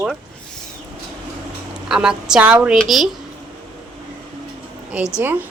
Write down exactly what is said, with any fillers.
আমার চাও রেডি। এই যে